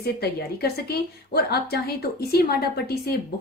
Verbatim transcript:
से तैयारी कर सकें और आप चाहें तो इसी मांडा पट्टी से